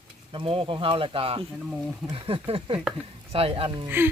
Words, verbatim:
น้ำโมของเฮาแล้วก็น้ำโมใส่อัน